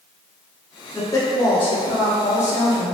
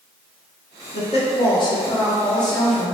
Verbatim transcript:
Le traitement se fera en conscience